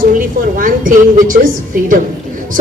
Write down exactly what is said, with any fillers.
only for one thing, which is freedom.